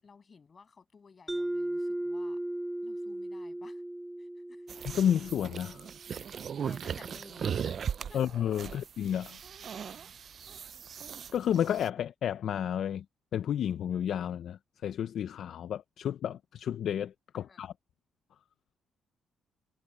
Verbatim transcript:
เราเห็นว่าเขาตัวใหญ่เราเลยรู้สึกว่าเราสู้ไม่ได้ปะก็มีส่วนนะเออก็จริงอ่ะก็คือมันก็แอบไปแอบมาเลยเป็นผู้หญิงผมยาวๆเลยนะใส่ชุดสีขาวแบบชุดแบบชุดเดทเก่า